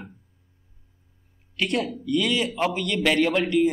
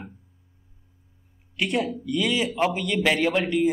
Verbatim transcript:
ठीक है। ये अब ये वेरिएबल